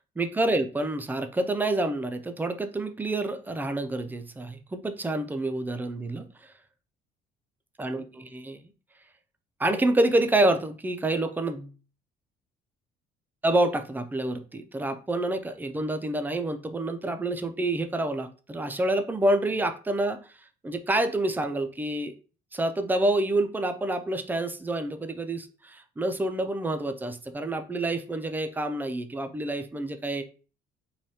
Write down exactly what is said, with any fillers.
मी करेल, पण सारखं तर नाही जमणार आहे. तर थोडक्यात तुम्ही क्लिअर राहणं गरजेचं आहे. खूपच छान तुम्ही उदाहरण दिलं. आणि आणखीन कधी-कधी काय होतं, की काही लोकांना दबाव टाकतात आपल्यावरती. तर आपण नाही का एक दोनदा तीनदा नाही म्हणतो, पण नंतर आपल्याला शेवटी हे करावं लागतं. तर अशा वेळेला पण बाउंडरी आखताना म्हणजे काय तुम्ही सांगाल, की सतत दबाव येऊन पण आपण आपला स्टॅन्स जो आहे ना, तो कधी-कधी न सोडणं पण महत्त्वाचं असतं. कारण आपली लाईफ म्हणजे काही काम नाहीये किंवा आपली लाईफ म्हणजे काय